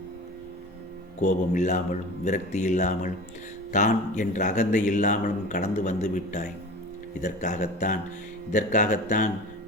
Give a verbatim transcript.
கோபம் இல்லாமலும் விரக்தி இல்லாமலும் தான் என்ற அகந்தை இல்லாமலும் கடந்து வந்து விட்டாய். இதற்காகத்தான் இதற்காகத்தான்